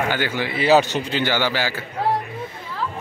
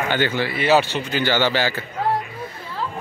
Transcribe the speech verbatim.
आ देख लो ये आठ सौ पचवंजा का बैग